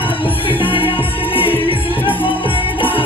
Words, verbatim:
(no speech)